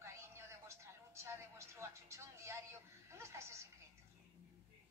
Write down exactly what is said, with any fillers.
cariño, de vuestra lucha, de vuestro achuchón diario. ¿Dónde está ese secreto?